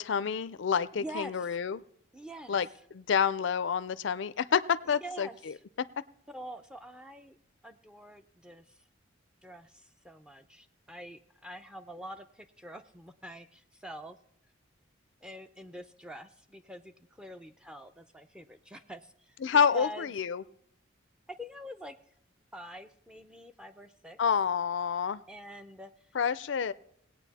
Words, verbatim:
tummy like a Yes. kangaroo, like, Yes. down low on the tummy. That's so cute. Yes. So so I adored this dress so much. I I have a lot of picture of myself in in this dress because you can clearly tell that's my favorite dress How old were because you? I think I was, like, five maybe, five or six, Aw, and precious.